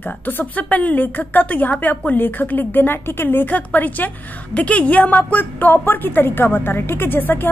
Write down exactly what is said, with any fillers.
का। तो सबसे पहले लेखक का, तो यहाँ पे आपको लेखक लिख देना है, ठीक है। लेखक परिचय, देखिए ये हम आपको एक टॉपर की तरीका बता रहे हैं, ठीक है। जैसा कि